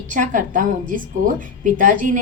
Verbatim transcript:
इच्छा करता हूँ जिसको पिताजी ने